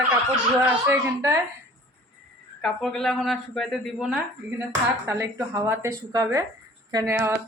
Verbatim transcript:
কাপড় ধোয়া আছে এখানটায়, কাপড়গুলো এখন আর শুকাইতে দিব না, এখানে থাক, তাহলে একটু হাওয়াতে শুকাবে, ফ্যানের হাওয়াতে।